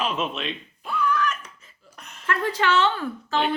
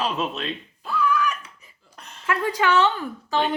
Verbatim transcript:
Probably. ท่านผู้ชมตรง